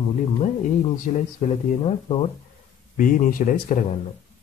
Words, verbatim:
මුලින්ම a initialize වෙලා තියෙනවා float b initialize කරගන්න.